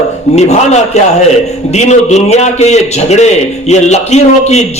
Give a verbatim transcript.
निभाना क्या है। दीनों दुनिया के ये झगड़े, ये लकीरों की